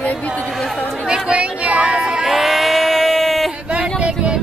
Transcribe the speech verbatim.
Baby tujuh belas tahun. Ini kuenya. Eh. Birthday baby.